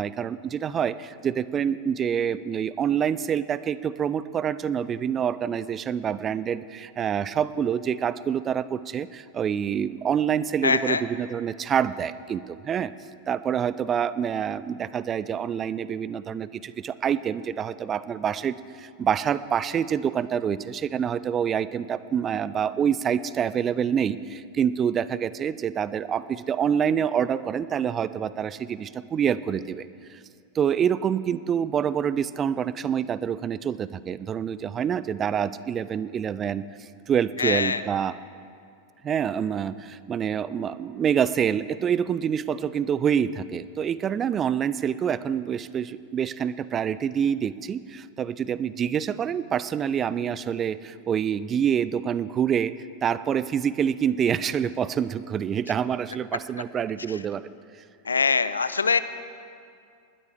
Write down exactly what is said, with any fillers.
হয়। কারণ যেটা হয় যে দেখবেন যে এই অনলাইন সেলটাকে একটু প্রমোট করার জন্য বিভিন্ন অর্গানাইজেশন বা ব্র্যান্ডেড অ্যা শপগুলো যে কাজগুলো তারা করছে, ওই অনলাইন সেলের হ্যাঁ, উপরে হ্যাঁ, বিভিন্ন হ্যাঁ। ধরনের ছাড় দেয় কিন্তু, হ্যাঁ? তারপরে হয়তোবা ম্যা দেখা যায় যে অনলাইনে বিভিন্ন ধরনের কিছু, কিছু আইটেম যেটা হয়তোবা আপনার বাসের বাসার পাশেই যে দোকানটা রয়েছে সেখানে হয়তোবা ওই আইটেমটা ম্যা বা ওই সাইজটা এভেইলেবল নেই। কিন্তু দেখা গেছে যে তাদের আপনি যদি অনলাইনে অর্ডার করেন তাহলে হয়তোবা তারা সেই জিনিসটা কুরিয়ার করে দিবে। তো এরকম কিন্তু বড়, বড় ডিসকাউন্ট অনেক সময় তাদের ওখানে চলতে থাকে। ধরুন ওই যে হয় না যে দারাজ এগারো এগারো, বারো বারো হ্যাঁ। বা হ্যাঁ, মা মানে মা মেগা সেল এ তো এরকম জিনিসপত্র কিন্তু হয়েই থাকে। তো এই কারণে আমি অনলাইন সেলকেও এখন বেশ, বেশ, বেশ খানিকটা প্রায়োরিটি দিয়েই দেখছি। তবে যদি আপনি জিজ্ঞাসা করেন পার্সোনালি আমি আসলে ওই গিয়ে দোকান ঘুরে তারপরে ফিজিক্যালি কিনতেই আসলে পছন্দ করি। এটা আমার আসলে পার্সোনাল প্রায়োরিটি বলতে পারেন। হ্যাঁ, আসলে